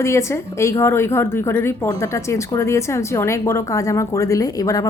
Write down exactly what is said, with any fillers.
দিয়েছে, এই ঘর ওই ঘর দুই ঘরেরই পর্দাটা চেঞ্জ করে দিয়েছে। আমি অনেক বড় কাজ আমার করে দিলে, এবার আমার